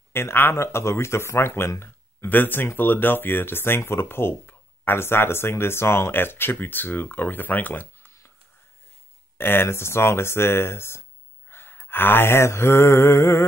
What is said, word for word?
In honor of Aretha Franklin visiting Philadelphia to sing for the Pope, I decided to sing this song as a tribute to Aretha Franklin. And it's a song that says, I have heard